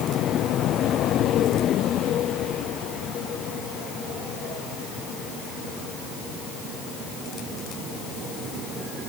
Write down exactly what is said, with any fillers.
(no speech)